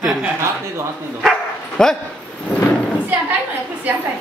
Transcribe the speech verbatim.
हाथ दे दो, हाथ में दो।